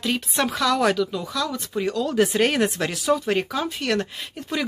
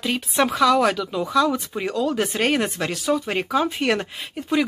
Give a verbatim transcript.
tripped somehow. I don't know how. It's pretty old. It's rain. It's very soft, very comfy, and it's pretty